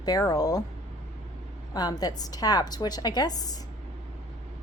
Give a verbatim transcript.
barrel um, that's tapped, which I guess